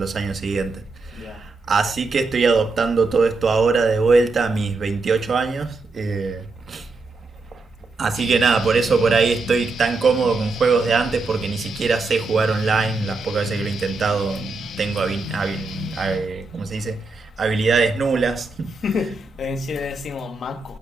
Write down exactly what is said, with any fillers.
los años siguientes. Yeah. Así que estoy adoptando todo esto ahora de vuelta a mis veintiocho años. Eh, así que nada, por eso por ahí estoy tan cómodo con juegos de antes, porque ni siquiera sé jugar online. Las pocas veces que lo he intentado tengo habil, habil, habil, ¿cómo se dice? habilidades nulas. En Chile decimos maco.